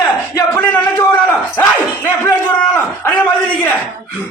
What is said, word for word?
எப்படி நினைச்சு ஒரு நாளும் நான் எப்படி நினைச்சு ஒரு நாளும் அதே மாதிரி நிற்கிறேன்.